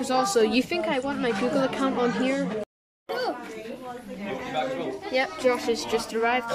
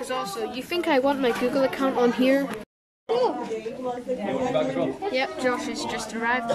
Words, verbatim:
Also, you think I want my Google account on here? Oh. Yep, Josh has just arrived.